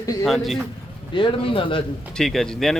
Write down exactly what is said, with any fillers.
ਹਾਂਜੀ ਡੇਢ ਮਹੀਨਾ ਲੈ ਜੂ। ਠੀਕ ਹੈ ਜੀ। ਦਿਨ